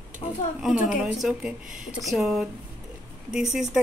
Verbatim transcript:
Okay. Oh, sorry. Oh, no, okay. no, no, it's okay. It's okay. So this is the